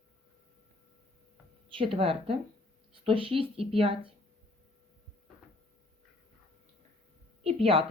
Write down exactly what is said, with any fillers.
четверте, сто шість і п'ять. І п'яте.